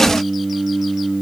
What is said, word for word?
(no speech)